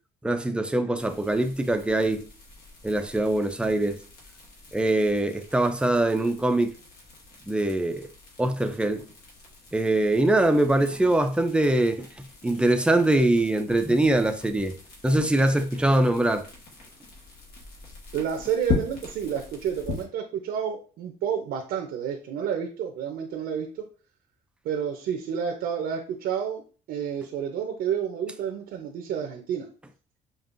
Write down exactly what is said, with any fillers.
una situación posapocalíptica que hay en la ciudad de Buenos Aires. Eh, está basada en un cómic de Oesterheld. Eh, y nada, me pareció bastante interesante y entretenida la serie. No sé si la has escuchado nombrar. La serie de Elementos sí, la escuché. Te comento, he escuchado un poco, bastante de hecho. No la he visto, realmente no la he visto. Pero sí, sí la he, estado, la he escuchado. Eh, sobre todo porque veo, me gusta ver muchas noticias de Argentina.